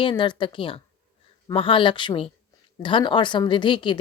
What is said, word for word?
ये नर्तकियाँ महालक्ष्मी धन और समृद्धि की